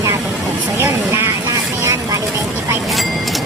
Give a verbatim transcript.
So yun, lahat na yan, bali ninety-five na.